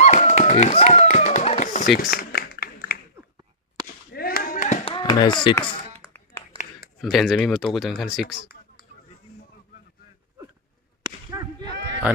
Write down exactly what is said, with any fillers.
It's six. And has six. Benjamin Motogo Duncan six.